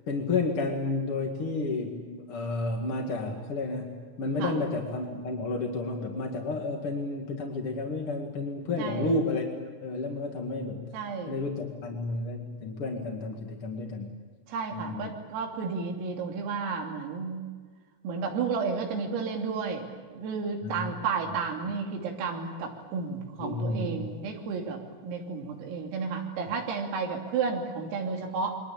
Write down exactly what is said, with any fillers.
เป็นเพื่อนกันโดยที่เอ่อมาจากเขาเรียกนะมันไม่ได้มาค่ะจากความสัมพันธ์ของเราโดยตรงเนาะแบบมาจากว่าเออเป็นเป็นทำกิจกรรมด้วยกันเป็นเพื่อนใช่ของลูกอะไรเออแล้วมันก็ทำให้แบบใช่ได้รู้จักกันและเป็นเพื่อนกันทำกิจกรรมด้วยกันใช่อืมค่ะก็ก็คือดีดีตรงที่ว่าเหมือนเหมือนแบบลูกเราเองก็จะมีเพื่อนเล่นด้วยคืออืต่างฝ่ายมต่างมีกิจกรรมกับกลุ่มขออืงตัวเองมได้คุยกับในกลุ่มของตัวเองใช่ไหมคะแต่ถ้าแจงไปกับเพื่อนของแจงโดยเฉพาะ